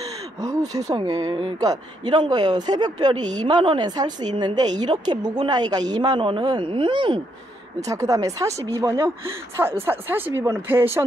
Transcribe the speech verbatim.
어우 세상에. 그러니까 이런 거예요. 새벽별이 이만 원에 살 수 있는데 이렇게 묵은 아이가 이만 원은 음. 자 그 다음에 사십이 번요 사, 사, 사십이 번은 패션